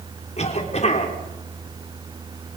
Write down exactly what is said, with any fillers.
(no speech)